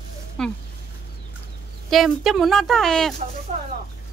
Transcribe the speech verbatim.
Ừ. Chị, chị muốn nó thay